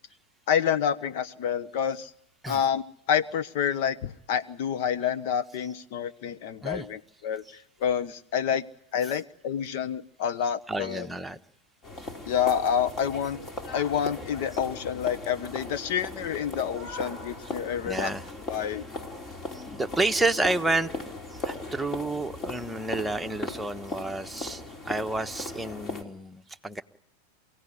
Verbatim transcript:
Island hopping as well, because um I prefer like I do highland hopping, snorkeling, and Mm. diving as well. Because I like I like ocean a lot. Oh, yeah, And a lot. yeah, uh, I want I want in the ocean like every day. The scenery in the ocean gives you a Yeah. relaxing vibe. The places I went through in Manila, in Luzon, was I was in Panga-